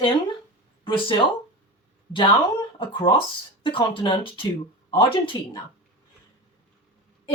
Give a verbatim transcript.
in Brazil, down across the continent to Argentina.